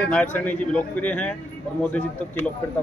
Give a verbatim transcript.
नायब सैनी जी भी लोकप्रिय हैं और मोदी जी तक की लोकप्रियता